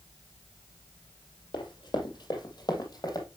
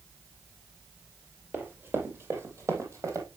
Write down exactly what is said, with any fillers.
(no speech)